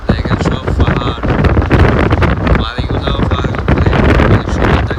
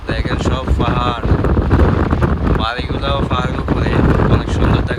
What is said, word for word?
দেখেন সব পাহাড়, বাড়িগুলোও পাহাড়ের উপরে, অনেক সুন্দর।